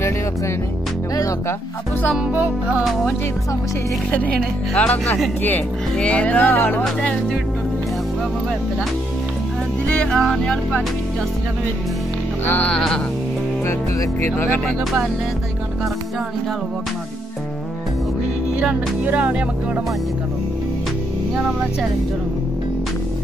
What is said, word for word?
അപ്പൊ സംഭവം ഓൺ ചെയ്ത സംഭവം ശരിയൊക്കെ തന്നെയാണ്. ചലഞ്ച് കിട്ടും. അപ്പൊ അപ്പൊ കുഴപ്പമില്ല. അതില് ആനയാൾ പല വ്യത്യാസത്തിലാണ് വരുന്നത്. പല തൈക്കാണ് കറക്റ്റ് ആണിന്റെ അളവാക്കണം ആദ്യം. അപ്പൊ ഈ രണ്ട് ഈ ഒരാളെ നമുക്ക് ഇവിടെ മാറ്റിക്കാണോ. ഇനിയാണ് നമ്മളെ ചലഞ്ച് തുടങ്ങും.